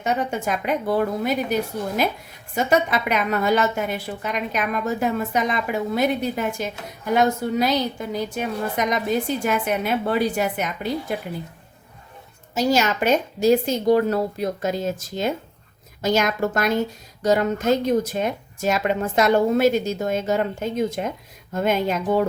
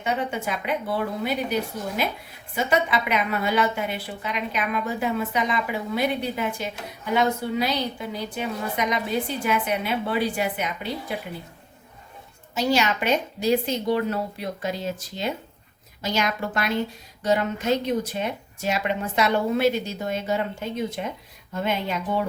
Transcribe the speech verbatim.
તરત જ આપણે ગોળ ઉમેરી દઈશું અને સતત આપણે આમાં હલાવતા રહેશું, કારણ કે આમાં બધા મસાલા આપણે ઉમેરી દીધા છે. હલાવશું નહીં તો નીચે મસાલા બેસી જશે અને બળી જશે આપણી ચટણી. અહીંયા આપણે દેશી ગોળનો ઉપયોગ કરીએ છીએ. અહીંયા આપણું પાણી ગરમ થઈ ગયું છે, જે આપણે મસાલો ઉમેરી દીધો એ ગરમ થઈ ગયું છે. હવે અહીંયા ગોળ